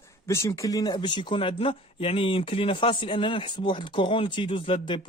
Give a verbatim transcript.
باش يمكن لينا باش يكون عندنا يعني يمكن لينا فاسيل اننا نحسبوا واحد الكورون اللي تيدوز لهاد